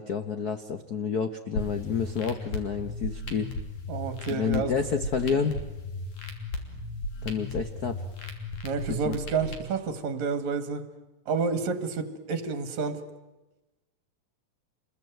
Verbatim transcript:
die auch eine Last auf den New York-Spielern, weil die müssen auch gewinnen eigentlich, dieses Spiel. Oh, okay. Wenn ja, die das jetzt verlieren, dann wird es echt knapp. Na, okay, so habe ich es gar nicht betrachtet von der Weise. Aber ich sag, das wird echt interessant.